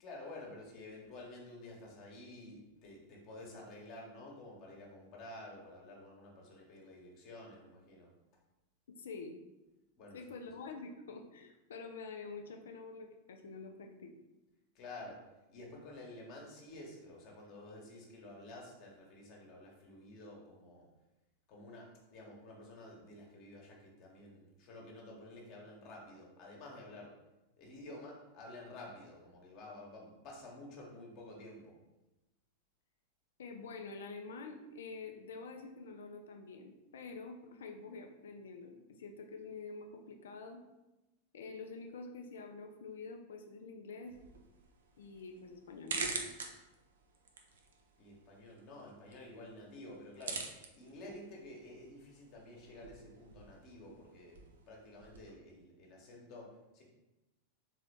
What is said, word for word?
Claro, bueno, pero si eventualmente un día estás ahí, te, te podés arreglar, ¿no? Como para ir a comprar o para hablar con alguna persona y pedirle direcciones, me imagino. Sí, Bueno, sí, pues lo sí. básico, pero me daría mucha pena por lo que casi no lo practico. Claro. Y después con el alemán sí es, o sea, cuando vos decís que lo hablas, te referís a que lo hablas fluido como, como una, digamos, una persona de las que vive allá que también, yo lo que noto por él es que hablan rápido. Además de hablar el idioma, hablan rápido, como que va, va- va- pasa mucho en muy poco tiempo. Eh, bueno, el alemán, eh, debo decir que no lo hablo tan bien, pero ahí voy aprendiendo. Siento que es un idioma complicado. Eh, los únicos que sí hablo fluido, pues es el inglés y pues español. Y español, no, español igual nativo, pero claro, inglés viste que es difícil también llegar a ese punto nativo, porque prácticamente el, el acento, sí.